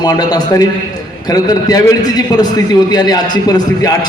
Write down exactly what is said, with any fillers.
मांडत असताना खरं तर त्यावेळची जी परिस्थिती होती आणि आजची परिस्थिती आठ